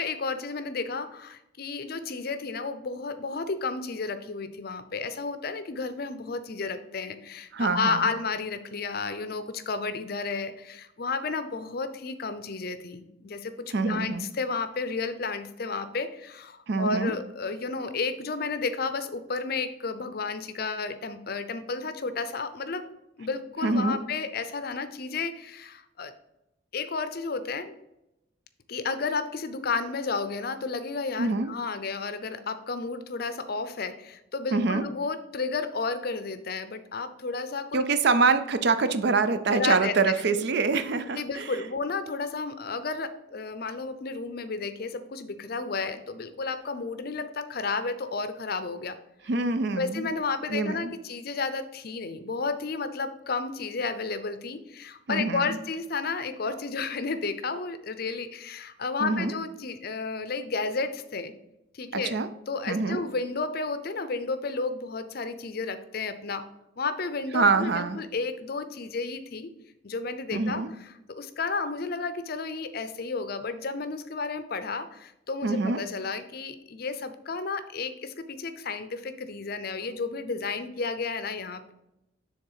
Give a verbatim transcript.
एक और चीज़ मैंने देखा कि जो चीज़ें थी ना वो बहुत बहुत ही कम चीज़ें रखी हुई थी वहाँ पे। ऐसा होता है ना कि घर में हम बहुत चीज़ें रखते हैं। हाँ, अ, हाँ। अलमारी रख लिया, यू नो कुछ कबर्ड इधर है। वहाँ पे ना बहुत ही कम चीज़ें थी। जैसे कुछ हुँ, हुँ, प्लांट्स थे हुँ। वहाँ पे, रियल प्लांट्स थे वहाँ पे हुँ, और हुँ। अ, यू नो एक जो मैंने देखा बस ऊपर में एक भगवान जी का टेम्प अ, टेम्पल था छोटा-सा मतलब बिल्कुल हुँ, वहाँ पे हुँ। ऐसा था ना चीज़ें अ, एक और चीज़ होता है कि अगर आप किसी दुकान में जाओगे ना तो लगेगा हुँ, यार हुँ। कहाँ आ गए और अगर आपका मूड थोड़ा-सा ऑफ है, तो हुँ, बिल्कुल हुँ। वो ट्रिगर और कर देता है। बट आप थोड़ा-सा कोई क्योंकि सामान खचाखच भरा रहता है भरा चारों रहता तरफ है। इसलिए। जी, बिल्कुल, वो ना थोड़ा-सा हम अगर अ, मान लो हम अपने रूम में भी देखिए सब कुछ बिखरा हुआ है, तो बिल्कुल आपका मूड नहीं लगता, खराब है तो और खराब हो गया। हुँ, वैसे ही मैंने हुँ। वहाँ पे ये देखा ना मैं कि चीज़ें ज़्यादा थी नहीं, बहुत ही मतलब कम चीज़ें अवेलेबल थी और हुँ, एक और हुँ। चीज़ था ना, एक और चीज़ जो मैंने देखा वो रियली अ, वहाँ हुँ, पे जो हुँ। ची अ, लाइक गैजेट्स थे, ठीक है? अच्छा। तो हुँ, ऐसे जो हुँ। विंडो पे होते हैं ना, विंडो पे लोग बहुत सारी चीज़ें रखते हैं अपना, वहाँ पे विंडो पे हाँ, भी बिल्कुल हाँ। एक दो चीज़ें ही थी, जो मैंने हुँ, देखा। हुँ। तो उसका ना मुझे लगा कि चलो ये ऐसे ही होगा, बट जब मैंने उसके बारे में पढ़ा, तो हुँ, मुझे पता हुँ। चला कि ये सबका ना एक इसके पीछे एक साइंटिफिक रीज़न है और ये जो भी डिज़ाइन किया गया है ना यहाँ पे